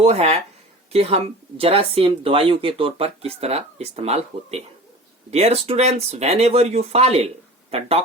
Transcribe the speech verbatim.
वो है कि हम जरासीम दवाइयों के तौर पर किस तरह इस्तेमाल होते हैं। Dear students, whenever you fall ill the